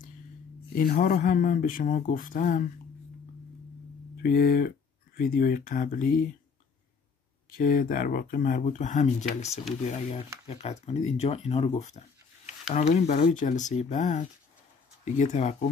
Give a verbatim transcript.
اینها رو هم من به شما گفتم توی ویدیوی قبلی که در واقع مربوط به همین جلسه بوده. اگر دقت کنید اینجا اینها رو گفتم. بنابراین برای جلسه بعد دیگه توقع